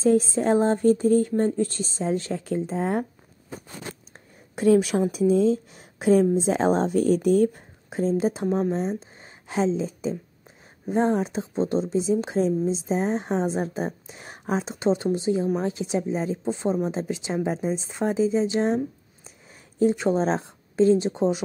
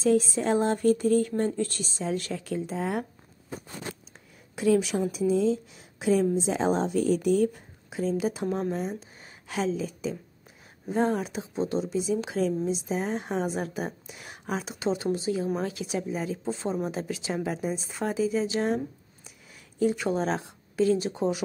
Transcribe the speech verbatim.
isə əlavə edirik. Mən üç hissəli şəkildə krem şantini kremimizə əlavə edib, kremdə tamamən həll etdim. Və artıq budur, bizim kremimiz də hazırdır. Artıq tortumuzu yığmağa keçə bilərik. Bu formada bir çəmbərdən istifadə edəcəm. İlk olaraq birinci korjum